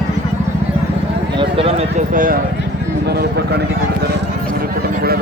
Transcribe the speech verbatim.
ನಮಸ್ಕಾರ. ನೆಚ್ಚ ಸಹ ಮುಂದಿನ ವರ್ಷ ಕಾಣಿಕೆ ಕೊಟ್ಟಿದ್ದಾರೆ.